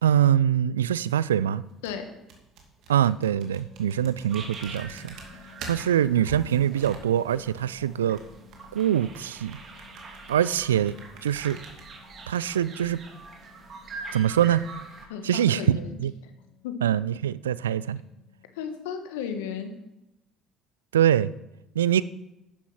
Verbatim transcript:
嗯，你说洗发水吗？对。啊，对对对，女生的频率会比较小，它是女生频率比较多，而且它是个固体，而且就是它是就是怎么说呢？其实也很方可圆。你嗯，你可以再猜一猜。很方可圆。对你你